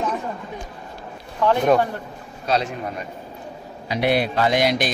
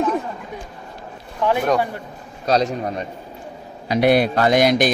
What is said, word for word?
college అంటే college అంటే